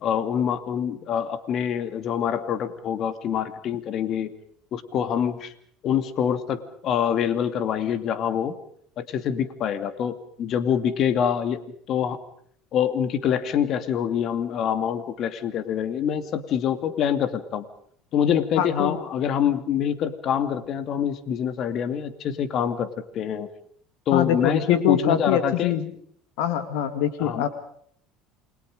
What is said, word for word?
अ, उन, मा- उन अ, अपने जो हमारा प्रोडक्ट होगा उसकी मार्केटिंग करेंगे, उसको हम उन स्टोर्स तक अवेलेबल करवाएंगे जहां वो अच्छे से बिक पाएगा। तो जब वो बिकेगा ये तो और उनकी कलेक्शन कैसे होगी, हम अमाउंट को कलेक्शन कैसे करेंगे, मैं इस सब चीज़ों को प्लान कर सकता हूँ। तो मुझे लगता है हाँ कि हाँ, तो अगर हम मिलकर काम करते हैं तो हम इस बिजनेस आइडिया में अच्छे से काम कर सकते हैं। तो हाँ देखो, मैं ये इसमें तो पूछना चाह काफी रहा था अच्छी कि चीज। हाँ हाँ हाँ, देखिए हम आप।